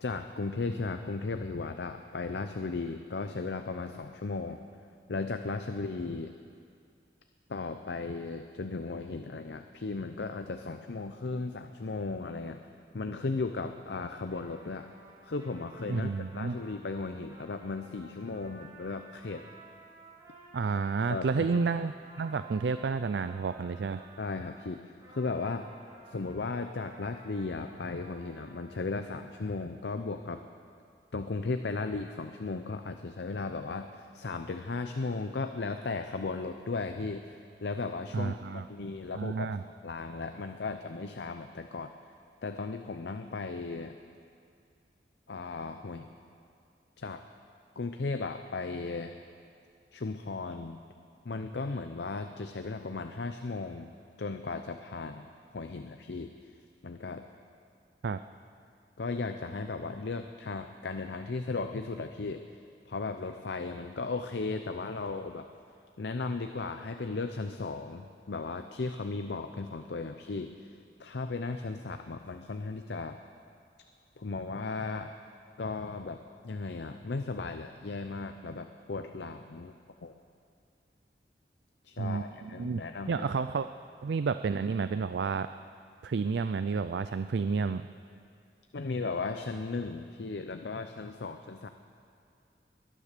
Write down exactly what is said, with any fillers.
จากกรุงเทพใช่ไหมกรุงเทพอภิวัตรอะไปราชบุรีก็ใช้เวลาประมาณสองชั่วโมงแล้วจากราชบุรีต่อไปจนถึงหัวหินอะไรเงี้ยพี่มันก็อาจจะสองชั่วโมงครึ่งสามชั่วโมงอะไรเงี้ยมันขึ้นอยู่กับอ่าขบวนรถด้วยอะคือผมอะเคยนั่งจากราชบุรีไปหัวหินแล้วแบบมันสี่ชั่วโมงผมก็แบบเข็ดอ่าแล้วถ้ายิ่งนั่งนั่งจากกรุงเทพก็น่าจะนานพอกันเลยใช่ไหมใช่ครับพี่คือแบบว่าสมมติว่าจากราชบุรีอะไปหัวหินอะมันใช้เวลาสามชั่วโมงก็บวกกับตรงกรุงเทพไปราชบุรีสองชั่วโมงก็อาจจะใช้เวลาแบบว่าสามถึงห้าชั่วโมงก็แล้วแต่ขบวนรถด้วยที่แล้วแบบว่าช่วงมันมีระบบรางและมันก็อาจจะไม่ช้าเหมือนแต่ก่อนแต่ตอนที่ผมนั่งไปอ่าห่วยจากกรุงเทพอะไปชุมพรมันก็เหมือนว่าจะใช้เวลาประมาณห้าชั่วโมงจนกว่าจะผ่านหัวหินนะพี่มันก็ก็อยากจะให้แบบว่าเลือกทางการเดินทางที่สะดวกที่สุดอะพี่เพราะแบบรถไฟมันก็โอเคแต่ว่าเราแบบแนะนำดีกว่าให้เป็นเลือกชั้นสองแบบว่าที่เขามีเบาะเป็นของตัวเองอะพี่ถ้าไปนั่งชั้นสามมันค่อนข้างที่จะผมมองว่าก็แบบยังไงอะไม่สบายเลยแย่มากแล้วแบบปวดหลังใช่แนะนำเนี่ยเขาเขามีแบบเป็นอันนี้ไหมเป็นแบบว่าพรีเมียมไหมมีแบบว่าชั้นพรีเมียมมันมีแบบว่าชั้นหนึ่งพี่แล้วก็ชั้นสองชั้นสาม